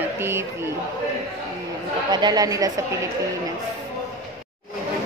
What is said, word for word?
T V. Ipapadala nila sa Pilipinas.